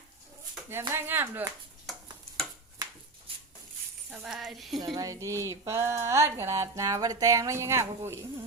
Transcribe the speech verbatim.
เดี๋ยวได้งามเลยสบายดีสบายดีเปิดขนาดหน้าบ่ได้แต่งแล้วยังงามกว่ากูอีก